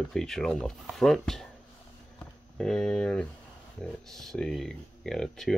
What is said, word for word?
featured on the front. And let's see, got a two